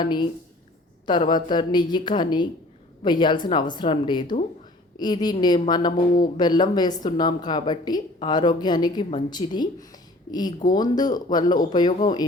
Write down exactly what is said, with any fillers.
కానీ తర్వాత నెయ్యి కానీ వేయాల్సిన అవసరం లేదు. ఇది మనము బెల్లం వేస్తున్నాం కాబట్టి ఆరోగ్యానికి మంచిది. ఈ గోందు వల్ల ఉపయోగం